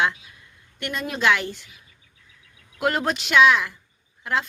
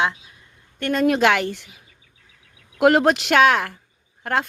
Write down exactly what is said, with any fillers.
Tingnan nyo guys. Kulubot siya. Rough